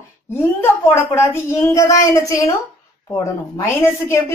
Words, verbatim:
இங்க போடக்கூடாது, இங்கதான் என்ன செய்யணும் போடணும். மைனஸுக்கு எப்படி